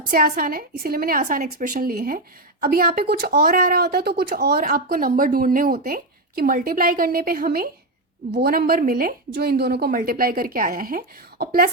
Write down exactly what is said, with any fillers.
सबसे आसान है, इसीलिए मैंने आसान एक्सप्रेशन लिए हैं। अब यहाँ पे कुछ और आ रहा होता तो कुछ और आपको नंबर ढूंढने होते हैं कि मल्टीप्लाई करने पे हमें वो नंबर मिले जो इन दोनों को मल्टीप्लाई करके आया है, और प्लस